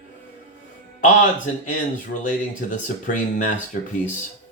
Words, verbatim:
Odds and ends relating to the supreme masterpiece.